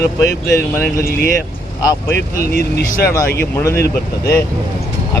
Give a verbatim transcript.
Pipe line ಮನೆಗಳಲ್ಲಿಯೇ ಆ ಪೈಪ್ನಲ್ಲಿ ನೀರು ಮಿಶ್ರಣ ಆಗಿ ಮಳೆ ನೀರು ಬರ್ತದೆ.